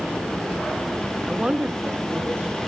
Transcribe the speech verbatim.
I wondered that.